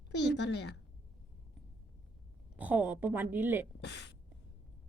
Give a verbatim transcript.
ผู้หญิงก่อนเลยอ่ะขอประมาณนี้แหละ